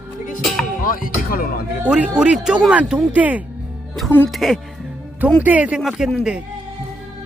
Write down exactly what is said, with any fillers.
아, 이, 이 칼로는 안 되겠다. 우리 우리 조그만 동태 동태 동태 생각했는데